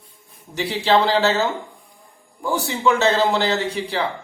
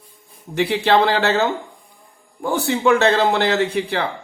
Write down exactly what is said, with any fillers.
देखिए क्या बनेगा डायग्राम, बहुत सिंपल डायग्राम बनेगा। देखिए क्या